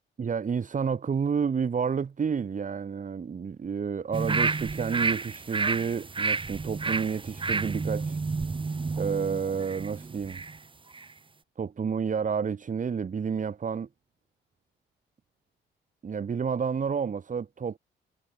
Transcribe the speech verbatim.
Ya insan akıllı bir varlık değil yani. Ee, arada işte kendi yetiştirdiği, nasıl diyeyim, toplumun yetiştirdiği birkaç, ee, nasıl diyeyim, toplumun yararı için değil de bilim yapan, ya bilim adamları olmasa